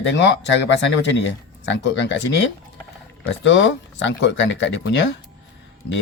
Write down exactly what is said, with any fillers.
Tengok cara pasang dia macam ni je. Sangkutkan kat sini. Lepas tu sangkutkan dekat dia punya